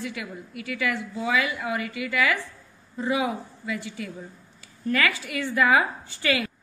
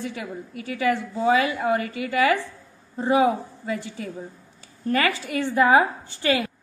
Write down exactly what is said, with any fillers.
vegetable. Eat it as boiled or eat it as raw vegetable. Next is the stem.